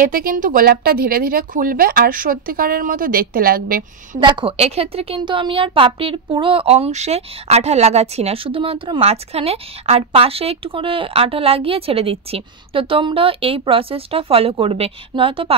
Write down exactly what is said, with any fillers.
এতে কিন্তু গোলাপটা ধীরে ধীরে খুলবে আর সত্যিকারের মতো দেখতে লাগবে। দেখো এক্ষেত্রে কিন্তু আমি আর পাপড়ির পুরো অংশে আঠা লাগাচ্ছি না, শুধুমাত্র মাঝখানে আর পাশে একটু করে আঠা লাগিয়ে ছেড়ে দিচ্ছি। তো তোমরা এই প্রসেসটা ফলো করবে, নয়তো